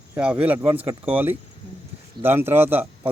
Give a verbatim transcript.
యాభై వేలు అడ్వాన్స్ కట్టుకోవాలి. దాని తర్వాత